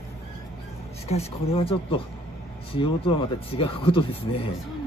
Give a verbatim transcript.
しかしこれはちょっと仕様とはまた違うことですね。